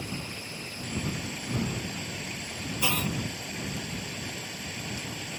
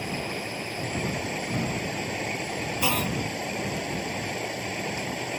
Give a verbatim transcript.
(no speech)